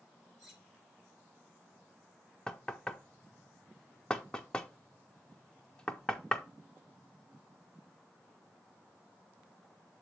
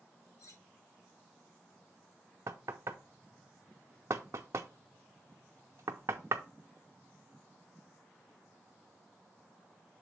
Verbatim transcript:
(no speech)